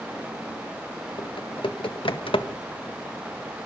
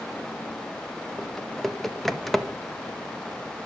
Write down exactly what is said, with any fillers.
(no speech)